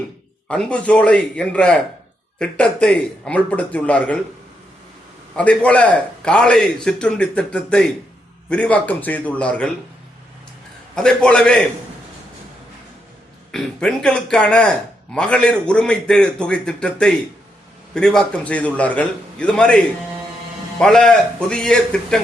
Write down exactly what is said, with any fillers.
அன்பு சோலை என்ற திட்டத்தை அமல்படுத்தியுள்ளார்கள். அதேபோல காலை சிற்றுண்டி திட்டத்தை விரிவாக்கம் செய்துள்ளார்கள். அதே போலவே பெண்களுக்கான மகளிர் உரிமை தொகை திட்டத்தை விரிவாக்கம் செய்துள்ளார்கள். இது மாதிரி பல புதிய திட்டங்கள்